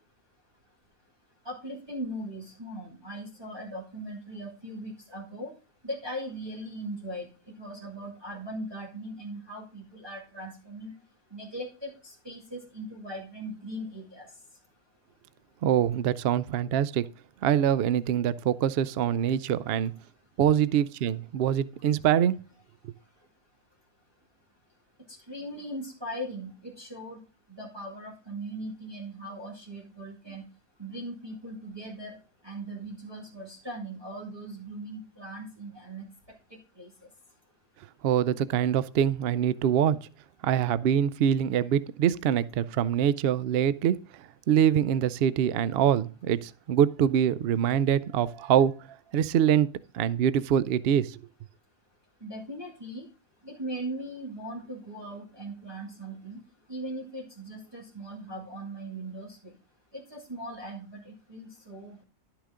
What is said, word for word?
Uplifting movies. Hmm. I saw a documentary a few weeks ago that I really enjoyed. It was about urban gardening and how people are transforming neglected spaces into vibrant green areas. Oh, that sounds fantastic. I love anything that focuses on nature and positive change. Was it inspiring? Extremely inspiring. It showed the power of community and how a shared goal can bring people together, and the visuals were stunning. All those blooming plants in unexpected places. Oh, that's the kind of thing I need to watch. I have been feeling a bit disconnected from nature lately, living in the city and all. It's good to be reminded of how resilient and beautiful it is. Definitely, it made me want to go out and plant something, even if it's just a small hub on my windowsill. It's a small act, but it feels so